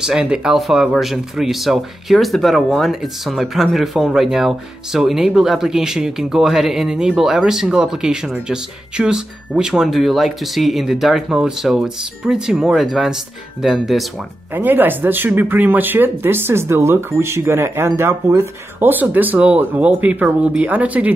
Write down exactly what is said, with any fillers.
and the alpha version three. So here's the beta one. It's on my primary phone right now. So enabled application, you can go ahead and enable every single application or just choose which one do you like to see in the dark mode. So it's pretty more advanced than this one. And yeah guys, that should be pretty much it. This is the look which you're gonna end up with. Also, this little wallpaper will be annotated